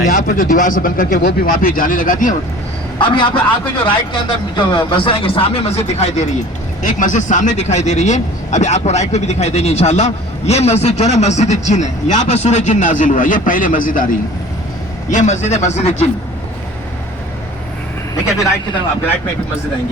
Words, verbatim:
यहाँ पर जो दीवार से बनकर के वो भी वहाँ पे जाली लगा दी है। अब यहाँ पे आपको जो राइट के अंदर जो मस्जिद है, सामने मस्जिद दिखाई दे रही है, एक मस्जिद सामने दिखाई दे रही है, अभी आपको राइट पे भी दिखाई देगी इंशाल्लाह। ये मस्जिद जो है मस्जिद जिन है, यहाँ पर सूरह जिन नाजिल हुआ, ये पहले मस्जिद आ रही है, ये मस्जिद है मस्जिद जिन। देखिए अभी राइट की तरफ आप राइट में भी मस्जिद आएंगे।